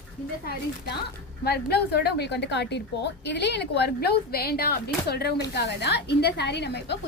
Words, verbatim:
இந்த சாரீஸ் தான் ஒர்க் பிளவுஸோட உங்களுக்கு வந்து காட்டியிருப்போம். இதுலயே எனக்கு ஒர்க் பிளவுஸ் வேண்டாம் அப்படின்னு சொல்றவங்களுக்காக தான் இந்த சாரீ நம்ம இப்போ